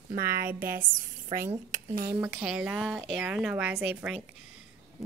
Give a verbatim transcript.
my best friend named Michaela. I don't know why I say Frank.